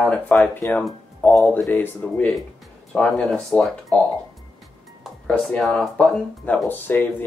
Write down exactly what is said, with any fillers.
on at five P M all the days of the week. So I'm going to select all. Press the on-off button. That will save the